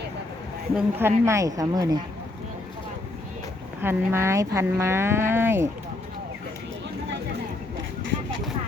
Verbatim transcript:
เบิ่งพันไม้ค่ะมื้อนี้พันไม้พันไม้